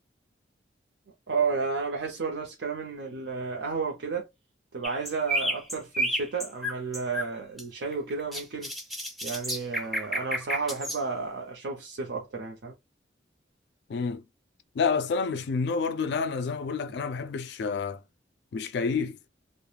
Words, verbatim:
اه يعني انا بحس برضه نفس الكلام ان القهوه وكده تبقى عايزه اكتر في الشتاء، اما ال- الشاي وكده ممكن يعني. انا بصراحه بحب اشربه في الصيف اكتر يعني، فاهم. امم لا بس انا مش من النوع برضو، لا انا زي ما بقول لك انا ما بحبش، آه، مش كيف.